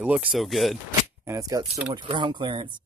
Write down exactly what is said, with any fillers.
It looks so good, and it's got so much ground clearance.